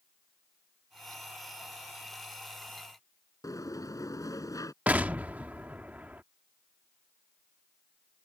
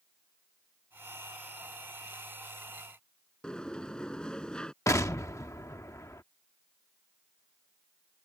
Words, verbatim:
(no speech)